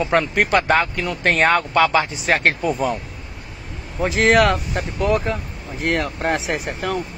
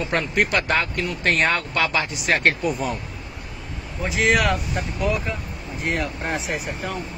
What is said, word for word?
Comprando pipa d'água que não tem água para abastecer aquele povão. Bom dia, Tapipoca. Bom dia, Praia Sertão.